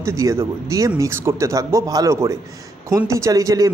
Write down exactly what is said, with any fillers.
দিয়ে দেবো, দিয়ে মিক্স করতে থাকবো ভালো করে। খুন্তি চালিয়ে চালিয়ে